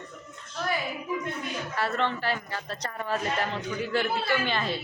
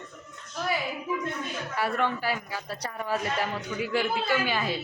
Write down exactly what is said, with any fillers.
आज wrong timing, आता चार वाजले त्यामुळे थोडी गर्दी कमी आहे.